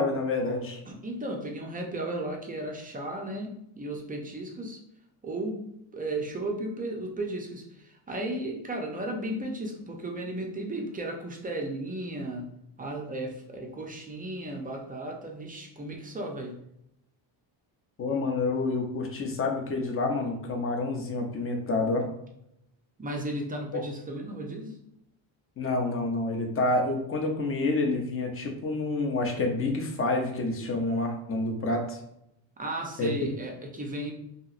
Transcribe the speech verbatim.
na verdade. Então, eu peguei um happy hour lá que era chá, né? E os petiscos, ou é, chopp e os petiscos. Aí, cara, não era bem petisco, porque eu me alimentei bem, porque era costelinha, a, é, é, coxinha, batata, vixe, comi que só, velho. Pô, mano, eu, eu curti, sabe o que de lá, mano? Um camarãozinho apimentado, ó. Mas ele tá no petisco também, não disse? Não, não, não. Ele tá. Eu, quando eu comi ele, ele vinha tipo num. Acho que é Big Five que eles chamam lá, o nome do prato. Ah, sei, é, é que vem